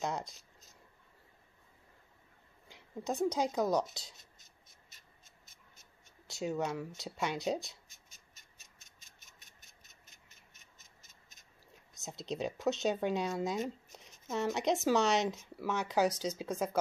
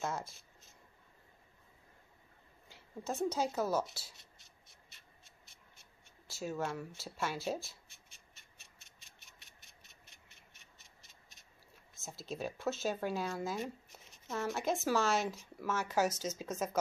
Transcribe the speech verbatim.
that. It doesn't take a lot to um, to paint it. Just have to give it a push every now and then. Um, I guess my my coasters, because I've got